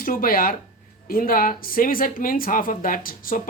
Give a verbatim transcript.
two by r. In the semi-set means half of that. So